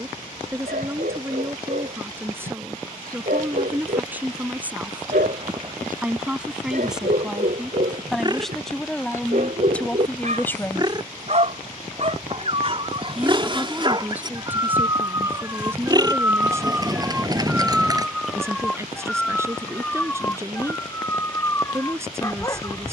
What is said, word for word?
because I long to win your whole heart and soul, your whole love and affection for myself. I am half afraid, he said quietly, but I wish that you would allow me to offer you this ring. You are worthy to be so kind, for there is no other woman so kind. There's something extra special to eat, don't you, Jamie? The most to me, sweetest.